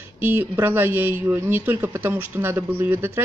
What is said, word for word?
И брала я ее не только потому, что надо было ее дотратить,